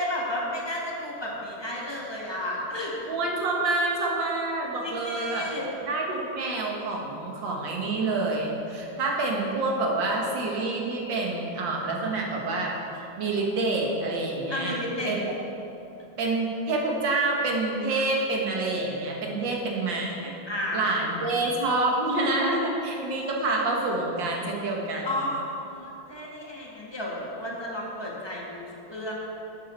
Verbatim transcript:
แบบว่าไม่น่าจะดูแบบนี้ได้เลยอ่ะอ้วนชอบมากชอบมากบอกเลยแบบได้ทุกแนวของของไอ้นี่เลยถ้าเป็นพวกแบบว่าซีรีส์ที่เป็นอ่าลักษณะแบบว่ามีลิเดตอะไรอย่างเงี้ยเป็นเป็นเทพเจ้าเป็นเทพเป็นอะไรอย่างเงี้ยเป็นเทพเป็นมาหลานเจชอบนะนี่ก็พาเข้าสู่วงการเช่นเดียวกันอ๋อเจ๊นี่เองงั้นเดี๋ยวว่าจะลองเปิดใจดูเรื่อง